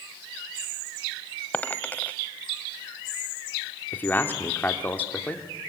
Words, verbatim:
If you ask me, cried Phyllis quickly.